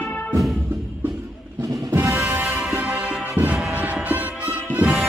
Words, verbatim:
(no speech)